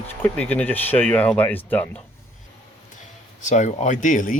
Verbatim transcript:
Quickly going to just show you how that is done. So ideally